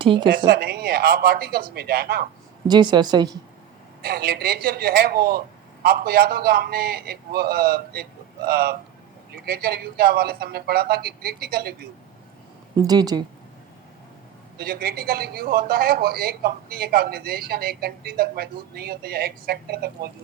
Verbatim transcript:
ठीक है ऐसा नहीं है, आप आर्टिकल्स में जाए ना। जी सर सही। लिटरेचर जो है वो आपको याद होगा, हमने एक एक लिटरेचर रिव्यू के हवाले से हमने पढ़ा था कि क्रिटिकल रिव्यू। जी जी। तो जो क्रिटिकल रिव्यू होता है वो एक कंपनी, एक ऑर्गेनाइजेशन, एक कंट्री तक महदूद नहीं होता या एक सेक्टर तक मौजूद